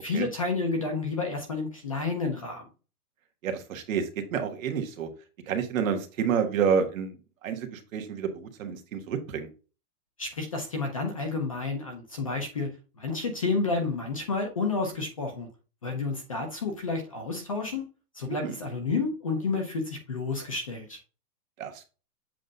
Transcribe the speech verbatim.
Viele Okay. teilen ihre Gedanken lieber erstmal im kleinen Rahmen. Ja, das verstehe ich. Es geht mir auch ähnlich so. Wie kann ich denn dann das Thema wieder in Einzelgesprächen wieder behutsam ins Team zurückbringen? Sprich das Thema dann allgemein an. Zum Beispiel, manche Themen bleiben manchmal unausgesprochen. Wollen wir uns dazu vielleicht austauschen? So bleibt Hm, es anonym und niemand fühlt sich bloßgestellt. das.